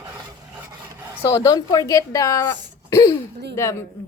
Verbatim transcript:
So don't forget the the